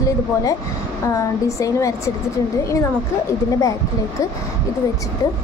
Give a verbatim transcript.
ഇതുപോലെ ഡിസൈൻ വരച്ചെടുത്തിട്ടുണ്ട്. ഇനി നമുക്ക് ഇതിൻ്റെ ബാക്കിലേക്ക് ഇത് വെച്ചിട്ട്